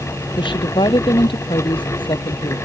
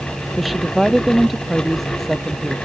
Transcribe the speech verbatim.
So she divided them into parties and set them here.